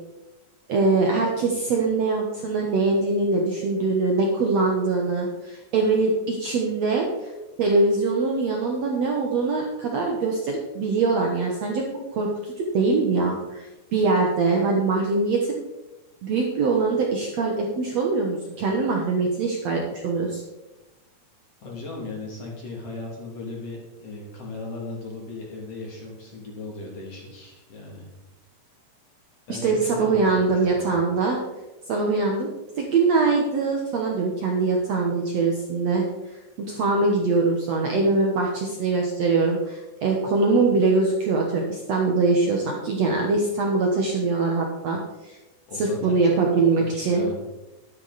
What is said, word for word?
Eee, herkes senin ne yaptığını, ne yediğini, ne düşündüğünü, ne kullandığını, evinin içinde televizyonun yanında ne olduğuna kadar gösterip biliyorlar. Yani sence bu korkutucu değil mi ya? Bir yerde hani mahremiyetin büyük bir olanı işgal etmiş olmuyor musun? Kendi mahremiyetini işgal etmiş oluyorsun. Tabii canım, yani sanki hayatını böyle bir e, kameralarla dolu bir evde yaşıyormuşsun gibi oluyor, değişik yani. Ben en İşte sabah sevmediğim uyandım kısım o. yatağımda. Sabah uyandım. İşte günaydın falan diyorum kendi yatağımın içerisinde. Mutfağıma gidiyorum sonra. Evimin bahçesini gösteriyorum. E, konumum bile gözüküyor atıyorum. İstanbul'da yaşıyorsam ki genelde İstanbul'a taşınıyorlar hatta. O Sırf bunu zaten çok yapabilmek korkunç ya. için.